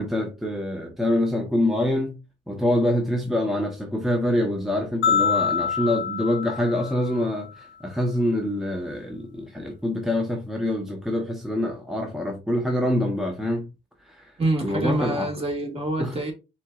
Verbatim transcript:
انت ت- تعمل مثلا كود معين وتقعد بقى تتريس بقى مع نفسك، وفيها فاريبلز. عارف انت اللي هو انا عشان ادبج حاجه اصلا لازم أ- اخزن ال- ال- الح- الكود بتاعي مثلا في فاريبلز وكده، بحيث ان انا اعرف اعرف كل حاجه راندوم بقى، فاهم؟ امم حاجة الموضوع كان ما عقد. زي اللي هو انت ايه